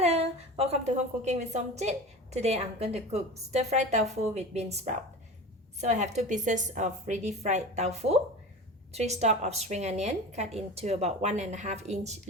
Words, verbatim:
Hello, welcome to Home Cooking with Somjit. Today I'm going to cook stir-fried tofu with bean sprout. So I have two pieces of ready fried tofu, three stalks of spring onion cut into about one and a half inch